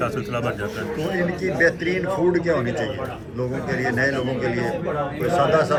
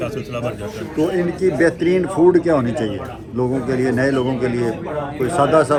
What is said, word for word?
सिलसिला बन जाता है। तो इनकी बेहतरीन फूड क्या होनी चाहिए लोगों के लिए, नए लोगों के लिए? कोई सादा सा